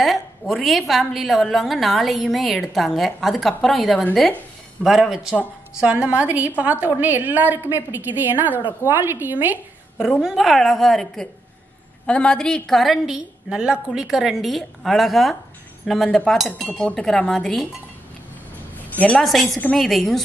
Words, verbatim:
ஒரே ஃபேமிலியில் உள்ளவங்க நாளையுமே எடுத்தாங்க. அதுக்கப்புறம் இதை வந்து வர வச்சோம். ஸோ அந்த மாதிரி பார்த்த உடனே எல்லாருக்குமே பிடிக்குது. ஏன்னா அதோட குவாலிட்டியுமே ரொம்ப அழகாக இருக்குது. அது மாதிரி கரண்டி நல்லா குழிக்கரண்டி அழகாக நம்ம இந்த பாத்திரத்துக்கு போட்டுக்கிற மாதிரி எல்லா சைஸுக்குமே இதை யூஸ்